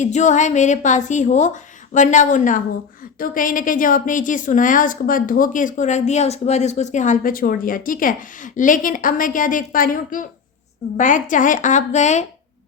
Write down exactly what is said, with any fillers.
जो है मेरे पास ही हो वरना वो ना हो। तो कहीं ना कहीं जब आपने ये चीज़ सुनाया उसके बाद धो के इसको रख दिया, उसके बाद इसको उसके हाल पे छोड़ दिया, ठीक है। लेकिन अब मैं क्या देख पा रही हूँ कि बैग चाहे आप गए